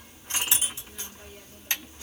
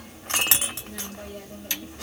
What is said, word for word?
Nambah ya,